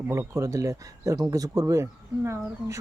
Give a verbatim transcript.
Block করে দিলে এরকম কিছু করবে না।